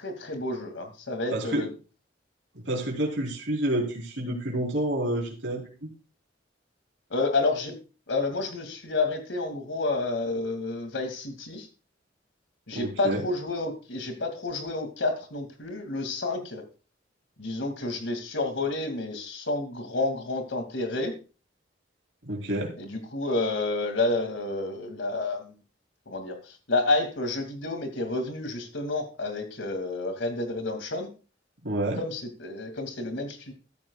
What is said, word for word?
Très très beau jeu, hein. Ça va être. Parce que, parce que toi, tu le suis, tu le suis depuis longtemps, euh, G T A, du coup. Euh, alors, j'ai, euh, moi, je me suis arrêté en gros à euh, Vice City. J'ai Ok. pas trop joué au, j'ai pas trop joué au quatre non plus. Le cinq, disons que je l'ai survolé, mais sans grand grand intérêt. Ok. Et du coup, euh, là, euh, la, comment dire, la hype jeu vidéo m'était revenue justement avec euh, Red Dead Redemption. Ouais. Comme c'est, euh, comme c'est le même studio.